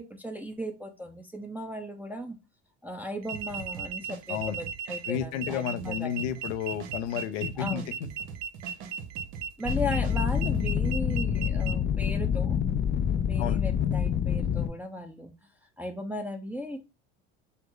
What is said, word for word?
ఇప్పుడు చాలా ఈజీ అయిపోతుంది. సినిమా వాళ్ళు గూడా ఆహ్, ఐబొమ్మ అని చెప్పి ఒక అవును. వెబ్‌సైట్ రీసెంట్‌గా లేదంటే ఐబొమ్మ మనకుండింది. డాట్ ఇప్పుడు అవును. కనుమరుగయిపోయింది. మళ్ళీ ఆహ్, వాళ్ళు వేరే ఆహ్, పేరుతో వేరే అవును. వెబ్‌సైట్ పేరుతో గూడా వాళ్ళు ఐబొమ్మ రవియే